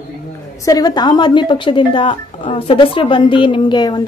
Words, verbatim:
sir, ಇವತ್ತು ಆಮ್ ಆದ್ಮಿ ಪಕ್ಷದಿಂದ ಸದಸ್ಯರು ಬಂದು ನಿಮಗೆ ಒಂದು